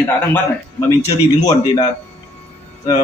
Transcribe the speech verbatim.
đã đang mất này mà mình chưa tìm cái nguồn thì là uh,